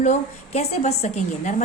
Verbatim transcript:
लोग कैसे बच सकेंगे? नर्मदा